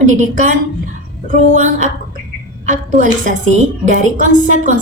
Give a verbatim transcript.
pendidikan ruang aktualisasi dari konsep-konsep